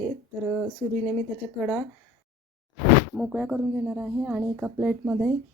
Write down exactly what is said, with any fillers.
तर सुरीने मी त्याच्या कडा मोकळ्या करून घेणार आहे आणि एका प्लेटमध्ये